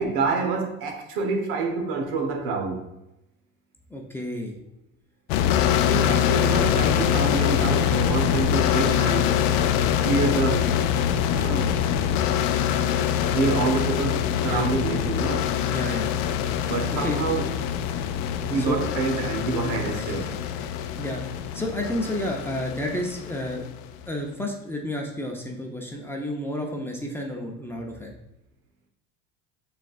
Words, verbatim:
A guy was actually trying to control the crowd. Okay. So every time the guy wants him to raise hand, hear the you know hear all the people surrounding him, you know. Yeah, yeah. But somehow he got So failed and he got arrested. yeah. So I think so. Yeah. Uh, that is. Uh, uh, first, let me ask you a simple question. Are you more of a Messi fan or Ronaldo fan?